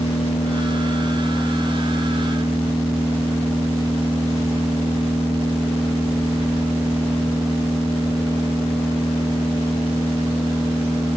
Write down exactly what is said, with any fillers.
(no speech)